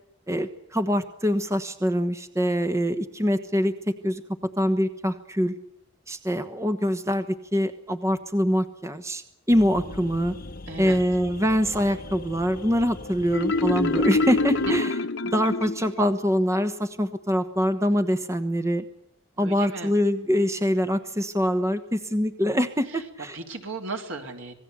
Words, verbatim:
Eee, kabarttığım saçlarım, işte, eee, iki metrelik tek gözü kapatan bir kahkül, işte, o gözlerdeki abartılı makyaj, imo akımı, Evet. eee, Vans ayakkabılar, bunları hatırlıyorum falan böyle. Dar paça pantolonlar, saçma fotoğraflar, dama desenleri, Öyle mi? abartılı, eee, şeyler, aksesuarlar kesinlikle. Ya, peki bu nasıl, hani?